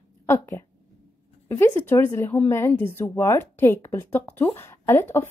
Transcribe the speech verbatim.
اوكي visitors اللي هم عند الزوار take بيلتقطوا a lot of